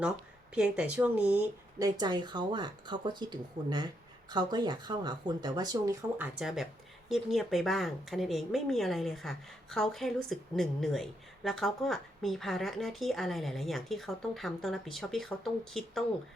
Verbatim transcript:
เนาะเพียงแต่ช่วงนี้ในใจเขาอ่ะเขาก็คิดถึงคุณนะเขาก็อยากเข้าหาคุณแต่ว่าช่วงนี้เขาอาจจะแบบเงียบๆไปบ้างแค่นั้นเองไม่มีอะไรเลยค่ะเขาแค่รู้สึกหนึ่งเหนื่อยแล้วเขาก็มีภาระหน้าที่อะไรหลายๆอย่างที่เขาต้องทำต้องรับผิดชอบที่เขาต้องคิดต้อง